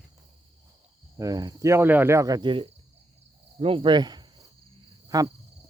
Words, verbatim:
เออเกี่ยวแล้วแล้วก็จะลงไปหับ